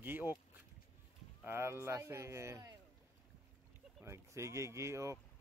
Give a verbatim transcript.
Giok. Ala si... Nagsige giok.